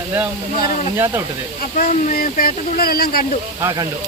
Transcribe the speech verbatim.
അപ്പം പേട്ടതുള്ളലെല്ലാം കണ്ടു ആ കണ്ടു